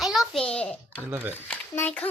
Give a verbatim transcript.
I love it. I love it. And I can't